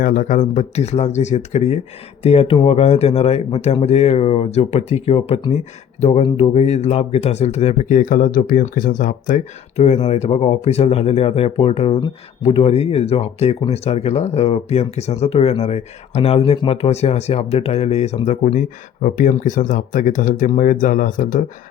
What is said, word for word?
आला, कारण बत्तीस लाख जे शेतकरी आहे ते यातून वगळण्यात येणार आहे. मग त्यामध्ये जो पती किंवा पत्नी दोघां दोघेही लाभ घेत असेल तर त्यापैकी एकाला जो पी एम किसानचा हप्ता आहे तो येणार आहे. तर बघा ऑफिशियल झालेले आता या पोर्टलवरून बुधवारी जो हप्ता एकोणीस तारखेला पी एम किसानचा तो येणार आहे. आणि अजून एक महत्त्वाचे असे अपडेट आलेले आहे, समजा कोणी पी एम किसानचा हप्ता घेत असेल ते मयत झाला असेल तर